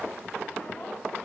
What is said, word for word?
(no speech)